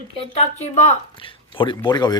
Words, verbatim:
괜찮지 마. 머리 머리가 왜